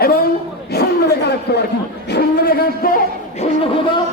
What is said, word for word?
এবং শূন্য রেখা রাখতে পারি। শূন্য রেখা আসতে শূন্য খোদা